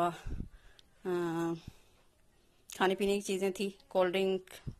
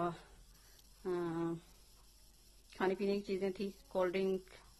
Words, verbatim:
खाने पीने की चीज़ें थी, कोल्ड ड्रिंक